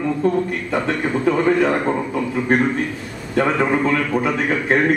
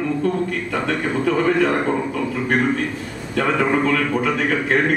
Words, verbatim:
মুখোমুখি তাদেরকে হতে হবে যারা গণতন্ত্র বিরোধী, যারা জনগণের ভোটাধিকার কেড়ে